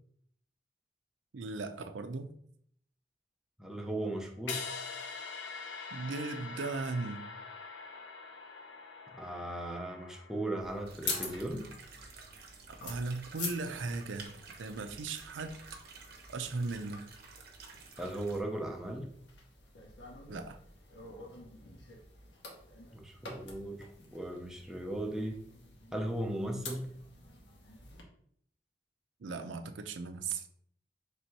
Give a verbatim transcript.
لا برضو. هل هو مشهور؟ جدا. آه مشهور على التلفزيون. على كل حاجة. ده مفيش حد أشهر منه. هل هو رجل أعمال؟ لا. مشهور ومش رياضي. هل هو ممثل؟ لا، ما أعتقدش إنه ممثل.